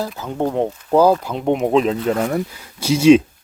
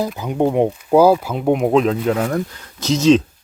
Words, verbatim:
방부목과 방부목을 연결하는 지지